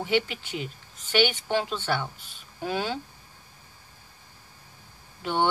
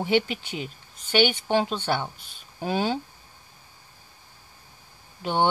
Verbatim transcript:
Vou repetir seis pontos altos. Um, dois.